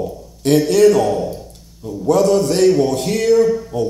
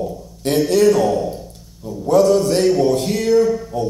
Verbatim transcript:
and in all, whether they will hear or